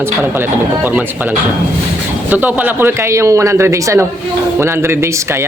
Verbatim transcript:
months pa lang pala ito, magpo four months pa lang siya. Totoo pala po kayo yung one hundred days, ano? one hundred days kaya.